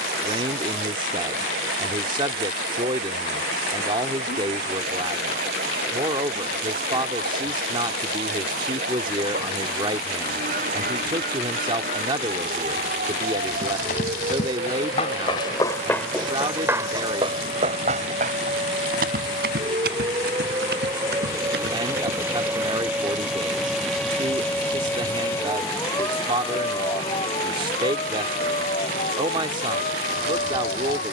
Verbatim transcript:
reigned in his stead, and his subjects joyed in him, and all his days were gladness. Moreover, his father ceased not to be his chief vizier on his right hand, and he took to himself another vizier to be at his left. So they laid him out, and shrouded and buried him. End of the customary forty days. To kiss the hand of his father-in-law, who spake thus: O my son, look thou rule the